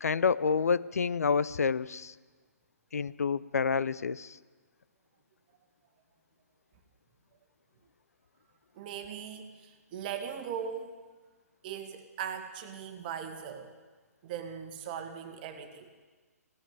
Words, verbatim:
kind of overthink ourselves into paralysis. Maybe letting go is actually wiser than solving everything.